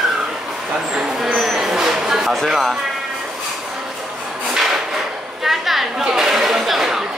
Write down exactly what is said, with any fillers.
好吃吗？加蛋更好。